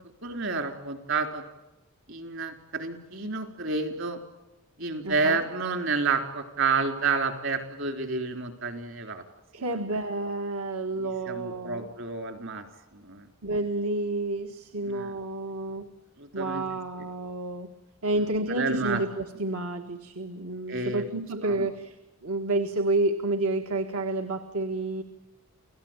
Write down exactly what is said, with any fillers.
Qualcuno mi aveva raccontato in Trentino, credo, Ah-ah. d'inverno nell'acqua calda all'aperto dove vedevi le montagne nevate, Che secondo me. Lì siamo bello! proprio al massimo, eh. Eh. Bellissimo. Assolutamente sì. Wow. Eh, in Trentino Quello è ci il sono dei massimo. posti magici, mhmm, Eh, lo soprattutto so. per mhmm, vedi se vuoi, come dire, ricaricare le batterie